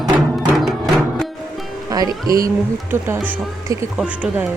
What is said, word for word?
আর এই মুহূর্তটা সব থেকে কষ্টদায়ক।